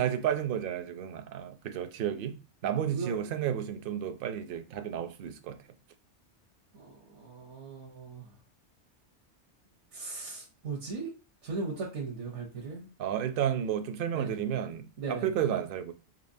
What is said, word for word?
아직 빠진 거잖아요, 지금. 아, 그죠, 지역이. 나머지 지역을 물론 생각해 보시면 좀 더 빨리 이제 답이 나올 수도 있을 것 같아요. 어, 뭐지? 전혀 못 잡겠는데요, 갈피를? 어, 일단 뭐 좀 설명을 네, 드리면, 네네. 아프리카에도 안 살고,